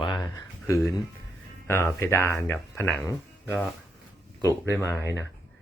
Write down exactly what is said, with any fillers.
ว่าพื้นเพดานกับผนังก็กรุด้วยไม้นะ